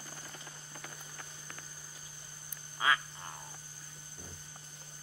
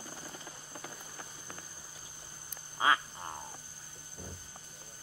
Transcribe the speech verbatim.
(no speech)